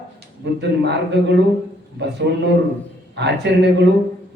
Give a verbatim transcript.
ಬುದ್ಧನ ಮಾರ್ಗಗಳು, ಬಸವಣ್ಣವ್ರ ಆಚರಣೆಗಳು,